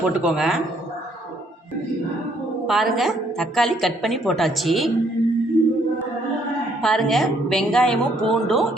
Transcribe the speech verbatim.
போட்டுக்கோங்க. பாருங்கள், தக்காளி கட் பண்ணி போட்டாச்சு. பாருங்கள், வெங்காயமும் பூண்டும்